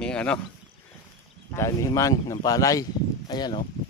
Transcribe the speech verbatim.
Yung ano, taniman ng palay. Ayan o. Oh.